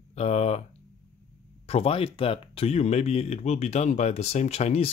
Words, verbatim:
uh, provide that to you. Maybe it will be done by the same Chinese